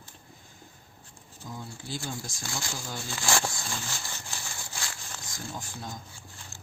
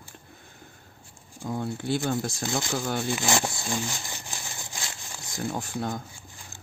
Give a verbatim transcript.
Und lieber ein bisschen lockerer, lieber ein bisschen, bisschen offener.